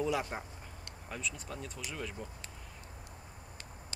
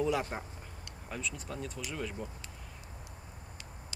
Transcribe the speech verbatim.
Lata, a już nic pan nie tworzyłeś, bo